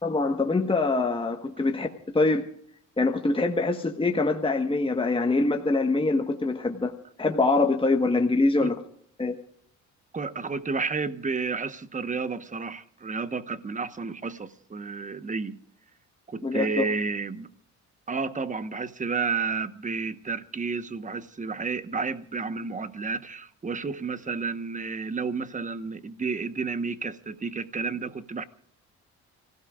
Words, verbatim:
طبعا. طب انت كنت بتحب، طيب يعني كنت بتحب حصة ايه كمادة علمية بقى؟ يعني ايه المادة العلمية اللي كنت بتحبها؟ تحب عربي طيب ولا انجليزي ولا كنت إيه؟ كنت بحب حصة الرياضة بصراحة. الرياضة كانت من أحسن الحصص آه، لي. كنت بجد والله. اه آه طبعا بحس بقى بتركيز، وبحس بحب, بحب أعمل معادلات، وأشوف مثلا آه، لو مثلا الدي- الديناميكا، استاتيكا، الكلام ده كنت بحب.